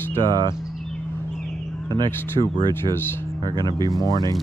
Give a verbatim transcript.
next uh, the next two bridges are going to be morning.